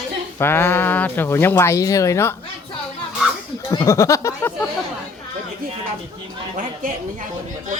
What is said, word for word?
ป้าโอ้โหยังไหวเลยเนาะ